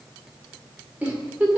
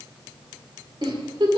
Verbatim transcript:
(no speech)